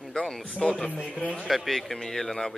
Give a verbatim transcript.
Да, он сто копейками еле на